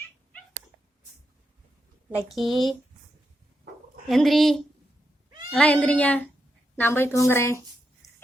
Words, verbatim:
Lucky எந்திரி, எல்லாம் எந்திரிங்க, நான் போய் தூங்குறேன்.